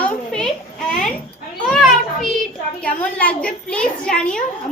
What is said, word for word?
Outfit and O outfit কেমন লাগবে please জানিও।